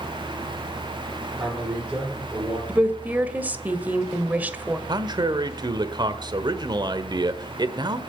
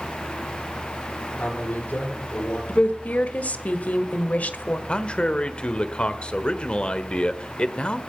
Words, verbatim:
He both feared his speaking and wished for it. Contrary to Lecoq's original idea, it now